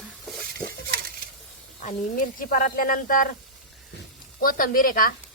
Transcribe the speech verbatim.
आणि मिरची परतल्यानंतर कोथिंबीर आहे का